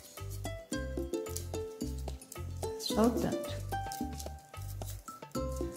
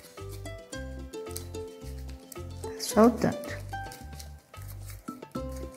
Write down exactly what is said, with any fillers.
Soltando.